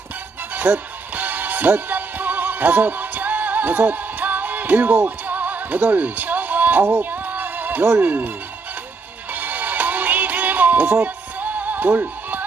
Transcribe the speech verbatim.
셋, 넷, 다섯, 여섯, 일곱, 여덟, 아홉, 열. 여섯, 둘,